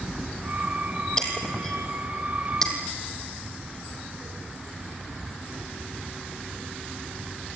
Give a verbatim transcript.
(no speech)